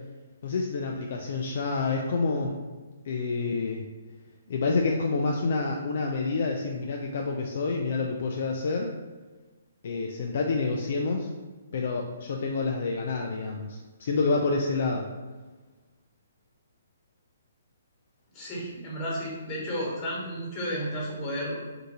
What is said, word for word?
No sé si es una aplicación ya, es como, eh, me parece que es como más una, una medida de decir, mirá qué capo que soy, mirá lo que puedo llegar a hacer, eh, sentate y negociemos, pero yo tengo las de ganar, digamos. Siento que va por ese lado. Sí, en verdad sí. De hecho, Trump mucho de demostrar su poder